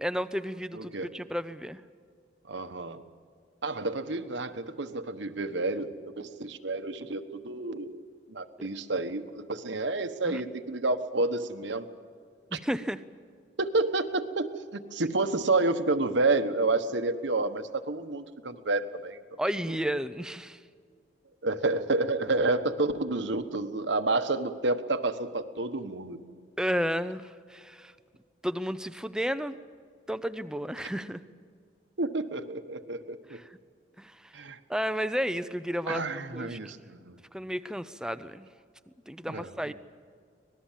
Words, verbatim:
é não ter vivido Por tudo que eu quê? tinha pra viver. Aham. Ah, mas dá pra viver. Ah, tanta coisa dá pra viver, velho. Talvez esses velhos hoje em dia tudo na pista aí. Tipo assim, é isso aí, tem que ligar o foda-se mesmo. Se fosse só eu ficando velho, eu acho que seria pior, mas tá todo mundo ficando velho também. Então. Olha! É, tá todo mundo junto. A marcha do tempo tá passando pra todo mundo. É, todo mundo se fudendo, então tá de boa. Ah, mas é isso que eu queria falar com Ai, você é hoje. isso. Tô ficando meio cansado, velho. Tem que dar uma saída.